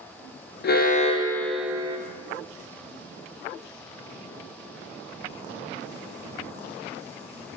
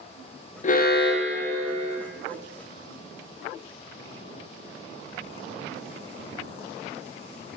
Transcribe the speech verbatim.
(no speech)